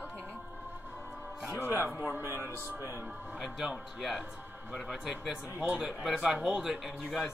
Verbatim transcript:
Okay. You have more mana to spend. I don't yet. But if I take this and hold it, but if I hold it and you guys